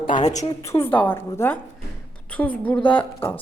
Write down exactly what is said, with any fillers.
Bir tane çünkü tuz da var burada. Bu tuz burada kalsın.